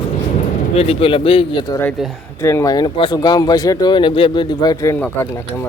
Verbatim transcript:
બે દી પહેલાં બે ગયા તો રાતે ટ્રેનમાં એને પાછું ગામ ભાઈ સેટ હોય ને બે બે દી ભાઈ ટ્રેનમાં કાઢી નાખે.